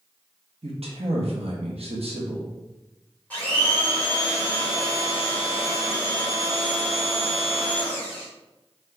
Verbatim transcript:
"You terrify me," said Sybil.